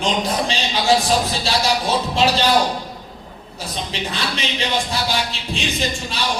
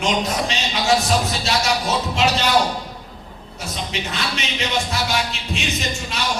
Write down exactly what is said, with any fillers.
NOTA में अगर सबसे ज्यादा वोट पड़ जाओ तो संविधान में ही व्यवस्था बा कि फिर से चुनाव